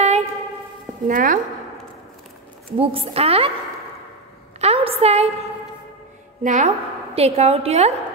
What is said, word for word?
Now, books are outside. Now, take out your